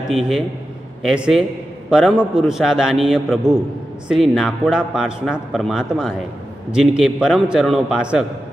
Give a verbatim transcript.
है। ऐसे परम पुरुषादानीय प्रभु श्री नाकोड़ा पार्श्वनाथ परमात्मा है, जिनके परम चरणोपासक